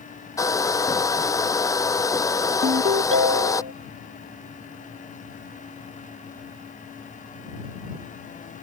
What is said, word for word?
(no speech)